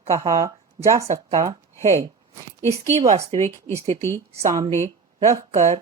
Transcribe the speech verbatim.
कहा जा सकता है। इसकी वास्तविक स्थिति सामने रखकर